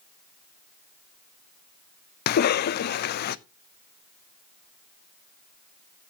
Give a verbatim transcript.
(no speech)